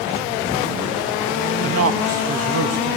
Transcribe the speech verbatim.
No,